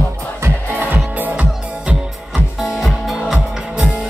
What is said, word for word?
(no speech)